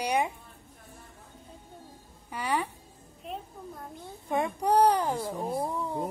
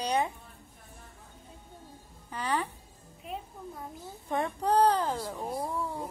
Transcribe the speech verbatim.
Where? Purple. Huh? Purple, mommy. Purple. Oh.